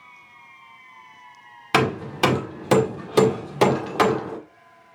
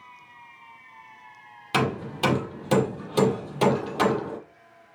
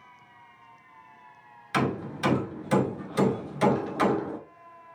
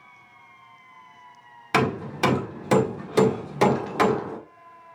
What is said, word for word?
(no speech)